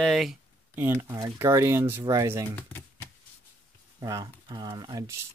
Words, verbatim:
in our Guardians Rising. Well, um, I just